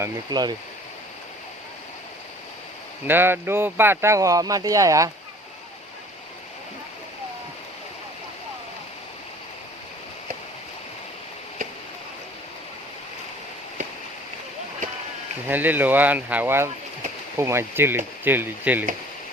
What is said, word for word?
มีปลาดิเดี๋ยวดูป้าตาขอมาที่ใหญ่อะเฮลิโลอันหาว่าผู้มาเจลิเจลิเจลิ